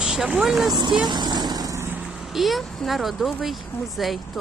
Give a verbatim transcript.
Площа Вольності і Народовий музей.